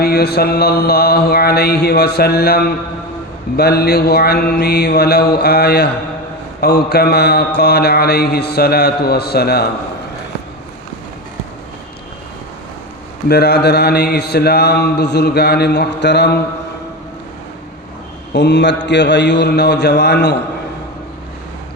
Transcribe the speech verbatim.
صلى الله عليه وسلم بلغ عني ولو آية أو كما قال عليه الصلاة والسلام برادران اسلام بزرگان محترم امت کے غیور نوجوانوں